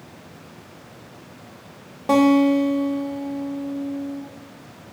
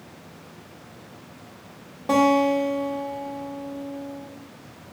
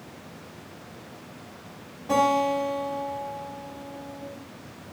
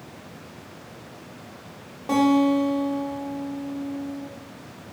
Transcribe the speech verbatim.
(no speech)